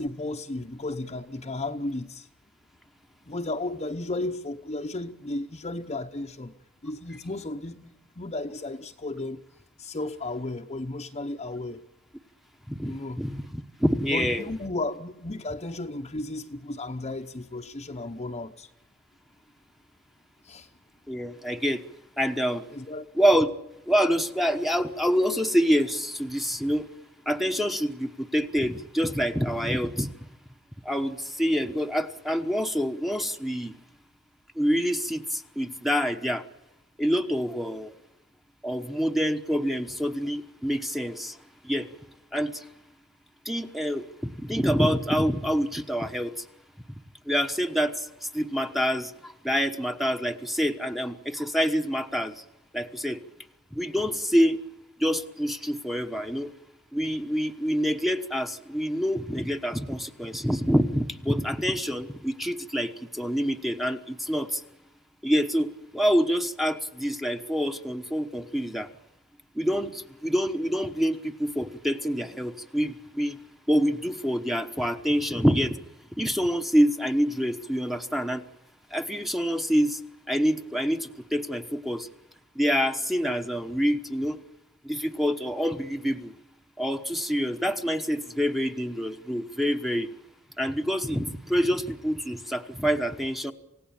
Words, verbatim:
impulsive because they can they can handle it, because they're all, they're usually focus, they're usually they usually pay attention. It's, it's most of these people like this. I used to call them self-aware or emotionally aware. You know, but Yeah. people who are weak attention increases people's anxiety, frustration, and burnout. Yeah, I get. And um, Is that well, well, those, well, yeah, I, I will also say yes to this. You know, attention should be protected, just like our health. I would say yes, because at, and also once we we really sit with that idea, a lot of uh, of modern problems suddenly make sense. Yeah, and think uh, think about how how we treat our health. We accept that sleep matters, diet matters, like you said, and um, exercises matters, like you said. We don't say just push through forever, you know. We we we neglect as we know neglect as consequences, but attention we treat it like it's unlimited and it's not. You get, so what I would just add to this, like for us before we conclude, is that we don't we don't we don't blame people for protecting their health. We we but we do for their for attention. You get, if someone says I need rest, we understand. And I feel if someone says I need I need to protect my focus, they are seen as um, rigged, you know, difficult or unbelievable or too serious. That mindset is very very dangerous, bro. Very very, and because it pressures people to sacrifice attention